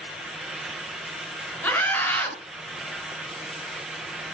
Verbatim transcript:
(no speech)